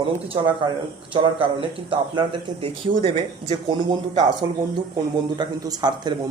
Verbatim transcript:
অনন্তি চলার চলার কারণে কিন্তু আপনাদেরকে দেখিয়েও দেবে যে কোন বন্ধুটা আসল বন্ধু, কোন বন্ধুটা কিন্তু স্বার্থের বন্ধু।